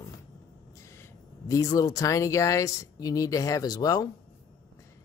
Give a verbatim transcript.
These little tiny guys you need to have as well.